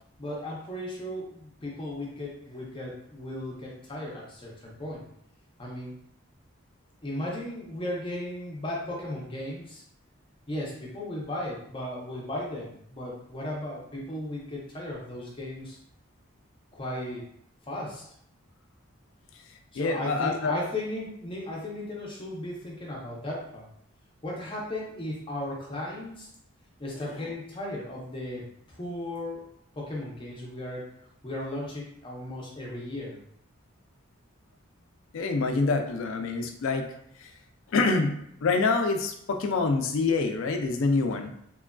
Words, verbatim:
But I'm pretty sure people will get will get will get tired at a certain point. I mean, imagine we are getting bad Pokemon games. Yes, people will buy it, but will buy them. But what about people will get tired of those games quite fast? So Yeah, I I, think I, I think Ni- Ni- I think Nintendo should be thinking about that part. What happens if our clients start getting tired of the poor Pokemon games we are we are launching almost every year? yeah, imagine that. I mean, it's like right now it's Pokemon Z A, right? It's the new one.